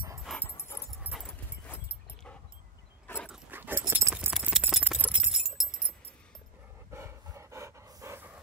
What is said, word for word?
(no speech)